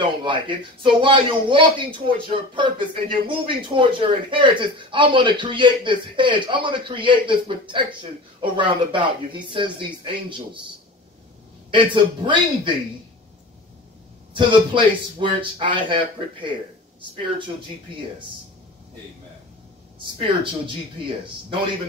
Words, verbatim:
don't like it. So while you're walking towards your purpose and you're moving towards your inheritance, I'm going to create this hedge. I'm going to create this protection around about you. He sends these angels. And to bring thee to the place which I have prepared. Spiritual G P S. Amen. Spiritual G P S. Don't even